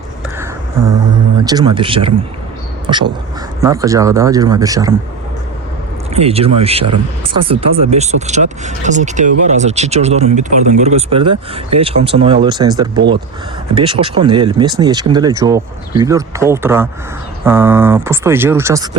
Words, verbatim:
жыйырма бир жарым. Ошол. Наркы жагы дагы жыйырма бир жарым. И жыйырма үч жарым. Кыскасы таза беш сотка чыгат. Кызыл китеби бар. Азыр чирчождордун бүт бардыгын көргөзүп берди. Эч камсан ой ала берсеңиздер болот. беш кошкон эл, местный эч ким деле жок. Үйлөр толтура. Пустой жер участок